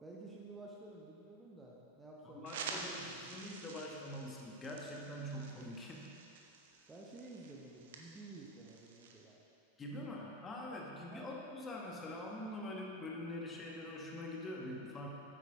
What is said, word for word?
Belki şimdi başlarım bilmiyorum da ne yapsam. Başlamak kesinlikle başlamalısın. Gerçekten çok komik. Ben şeyi izlemedim. Gibi'yi izlemedim mesela. Gibi mi? Ha evet. Gibi o güzel mesela. Onun da böyle bölümleri şeyleri hoşuma gidiyor. Bir farklı.